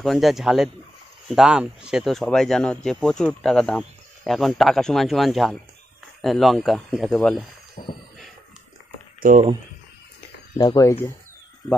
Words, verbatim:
এখন যা ঝালের দাম সে তো সবাই জানো যে প্রচুর টাকা দাম। এখন টাকা সমান সমান ঝাল, লঙ্কা যাকে বলে। তো দেখো এই যে